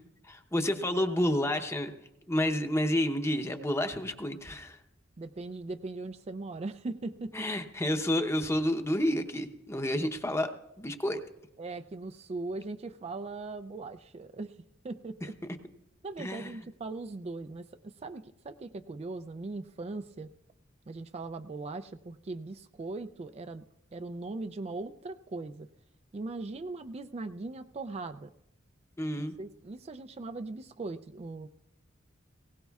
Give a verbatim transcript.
Você falou bolacha, mas, mas e aí, me diz, é bolacha ou biscoito? Depende, depende de onde você mora. Eu sou, eu sou do, do Rio aqui. No Rio a gente fala biscoito. É, aqui no sul a gente fala bolacha. Na verdade, a gente fala os dois, mas sabe o que, sabe o que que é curioso? Na minha infância, a gente falava bolacha porque biscoito era, era o nome de uma outra coisa. Imagina uma bisnaguinha torrada. Não sei Uhum. se- Isso a gente chamava de biscoito.